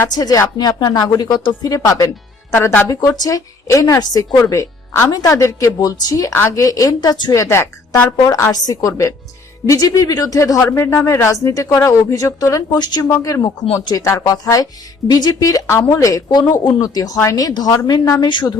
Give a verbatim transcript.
আছে যে আপনি আপনার নাগরিকত্ব ফিরে পাবেন। তারা দাবি করছে এনআরসি করবে। আমি তাদেরকে বলছি আগে এনটা ছুঁয়ে দেখ, তারপর আরসি করবে। বিজেপির বিরুদ্ধে ধর্মের নামে রাজনীতি করা অভিযোগ তোলেন পশ্চিমবঙ্গের মুখ্যমন্ত্রী। তার কথায় বিজেপির আমলে কোনো উন্নতি হয়নি, ধর্মের নামে শুধু